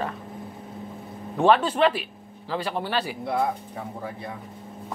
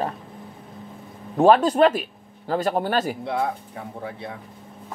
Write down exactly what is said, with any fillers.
Dua dus berarti? Nggak bisa kombinasi? Enggak, campur aja.